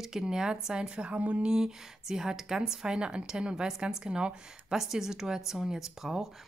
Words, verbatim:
genährt sein für Harmonie. Sie hat ganz feine Antennen und weiß ganz genau, was die Situation jetzt braucht.